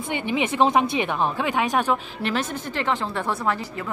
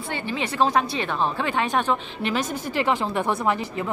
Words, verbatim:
是你们也是工商界的哈，可不可以谈一下说，你们是不是对高雄的投资环境有没有